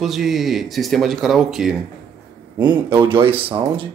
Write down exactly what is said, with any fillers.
de sistema de karaokê, né? Um é o Joy Sound,